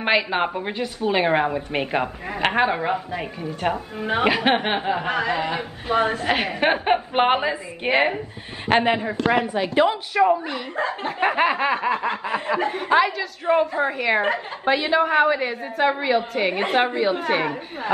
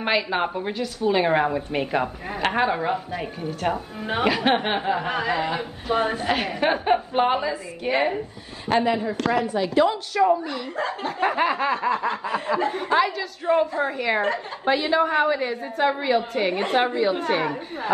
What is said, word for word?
Might not, but we're just fooling around with makeup. I had a rough night, can you tell? No. uh, flawless skin. Flawless skin? Yes. And then her friend's like, don't show me. I just drove her hair. But you know how it is. It's a real thing. It's a real thing.